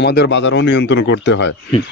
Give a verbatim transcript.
আমাদের বাজারও নিয়ন্ত্রণ করতে হয়।